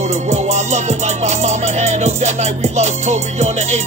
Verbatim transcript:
The row, I love her like my mama had her. That night we lost Toby on the eighth.